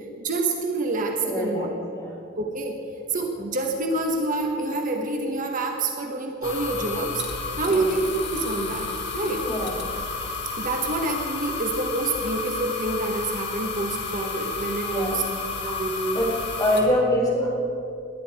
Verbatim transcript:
just to relax and unwind. Okay, so just because you are you have everything, you have apps for doing all your jobs, now you can focus on that, right? Yeah. That's what I feel is the most beautiful thing that has happened post COVID when it comes Yeah. to um, But uh, you're wasting